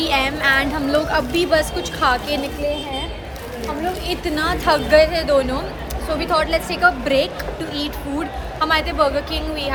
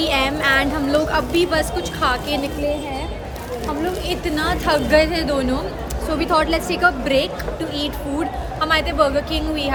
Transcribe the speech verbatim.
M and हम लोग अब भी बस कुछ खा के निकले हैं। हम लोग इतना थक गए थे दोनों, so we thought let's take a break to eat food. हम आए थे बर्गर किंग, वी